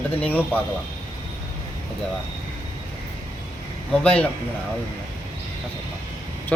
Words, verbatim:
அடுத்து நீங்களும் பார்க்கலாம். ஓகேவா? மொபைல் அவ்வளோ சொல்லலாம்.